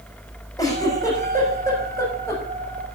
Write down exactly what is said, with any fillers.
(no speech)